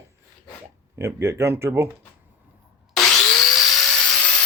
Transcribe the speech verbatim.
Yeah. Yep, get comfortable.